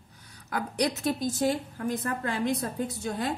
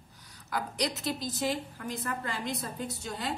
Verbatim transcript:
अब एथ के पीछे हमेशा प्राइमरी सफिक्स जो है